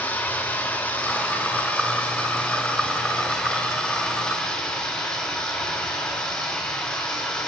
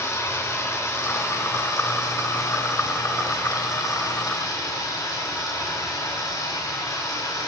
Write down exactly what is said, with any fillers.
(no speech)